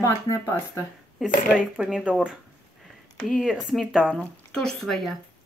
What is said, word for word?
Томатная паста. Из своих помидор. И сметану. Тоже своя.